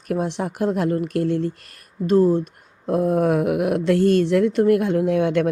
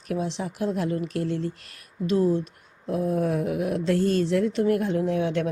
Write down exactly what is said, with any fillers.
किंवा साखर घालून केलेली दूध दही जरी तुम्ही घालून नैवेद्यामध्ये